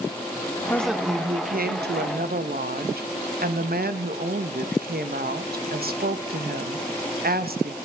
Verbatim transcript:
Presently he came to another lodge, and the man who owned it came out and spoke to him, asking